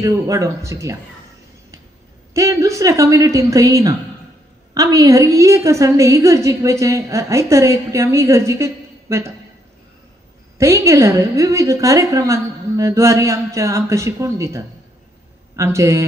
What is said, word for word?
वाडोवंक शिकल्या तें दुसऱ्या कम्युनिटीन खंयी ना आमी हर एक संडे इगर्जीक वचें आयतार एक आमी इगर्जीक वता थंय गेल्यार विविध कार्यक्रमां द्वारे आमच्या आमकां शिकवण दितात आमचे